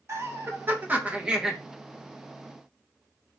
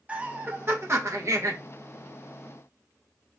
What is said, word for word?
(no speech)